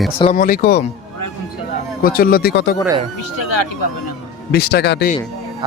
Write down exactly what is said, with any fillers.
আসসালামু আলাইকুম। কচুরলতি কত করে? বিশ টাকা আটি পাবেন। বিশ টাকা আটি।